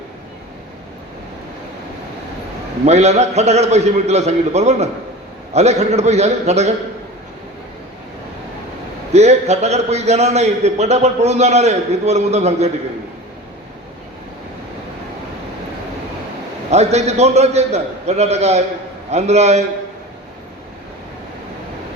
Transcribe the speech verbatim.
महिलांना खटाखट पैसे मिळतील सांगितलं, बरोबर ना? आले खटखट पैसे, आले खटाखट. ते खटाखट पैसे देणार नाही, ते पटापट पळून जाणार आहे. मी तुम्हाला मुद्दाम सांगतो या ठिकाणी. आज त्यांचे दोन राज्य आहेत ना, कर्नाटक आहे, आंध्र आहे.